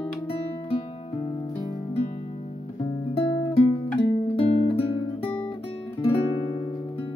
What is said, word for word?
(no speech)